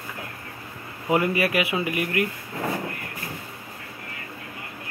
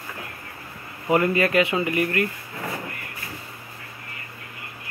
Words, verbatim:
All India cash on delivery.